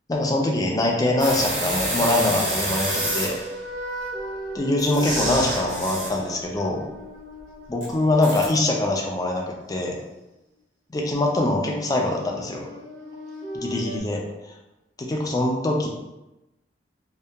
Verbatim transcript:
なんかその時内定何社かもらえなかったのもらえてて、で、友人も結構何社かもらったんですけど、僕はなんかいっ社からしかもらえなくって、で、決まったのも結構最後だったんですよ。ギリギリで。で、結構その時